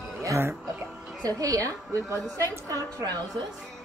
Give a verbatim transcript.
Yeah? Right. Okay. So here we've got the same style trousers.